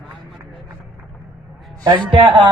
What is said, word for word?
Tantya